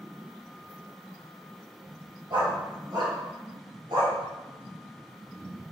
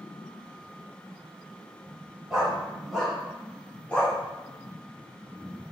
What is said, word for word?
(no speech)